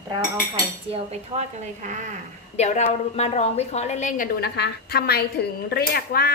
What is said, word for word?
เราเอาไข่เจียวไปทอดกันเลยค่ะเดี๋ยวเรามาลองวิเคราะห์เล่นๆกันดูนะคะทำไมถึงเรียกว่า